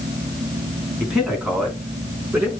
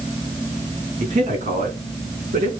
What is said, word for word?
A pit, I call it, but it